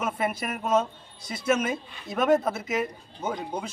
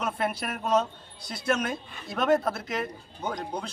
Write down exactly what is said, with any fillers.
কোনো পেনশনের কোনো সিস্টেম নেই। এভাবে তাদেরকে ভবিষ্যৎ